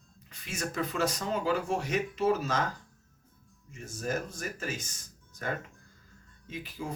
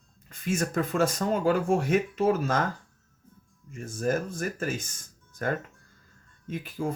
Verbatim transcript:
fiz a perfuração, agora eu vou retornar G zero, Z três, certo? E o que eu vou